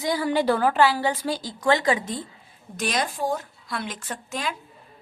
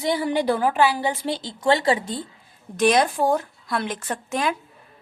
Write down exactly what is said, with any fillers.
से हमने दोनों ट्रायंगल्स में इक्वल कर दी, देयरफॉर हम लिख सकते हैं